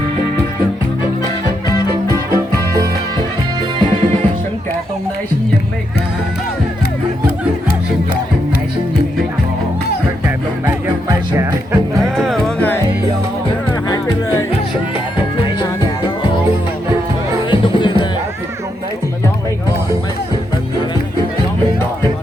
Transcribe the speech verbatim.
ฉันแก่ตรงไหนฉันยังไม่แก่ฉันแก่ตรงไหนฉันยังไม่งอฉันแก่ตรงไหนยังไม่แฉะเออว่าไงหายไปเลยฉันแก่ตรงไหนฉันแก่ตรงไหนตรงไหนตรงไหนที่ยังไม่งอไม่ไม่ร้องไม่ร้อง